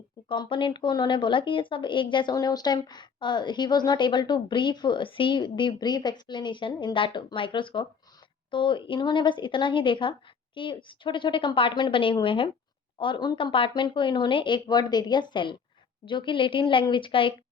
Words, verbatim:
Component को उन्होंने बोला कि ये सब एक जैसे, उन्हें उस time he was not able to brief see the brief explanation in that microscope. तो इन्होंने बस इतना ही देखा कि छोटे छोटे कंपार्टमेंट बने हुए हैं और उन कंपार्टमेंट को इन्होंने एक वर्ड दे दिया सेल, जो कि लैटिन लैंग्वेज का एक